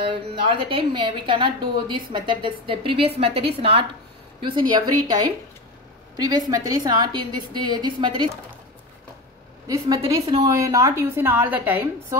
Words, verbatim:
Uh, all the time uh, we cannot do this method. This, the previous method is not used in every time. Previous method is not in this. The, this method is this method is no not used in all the time. So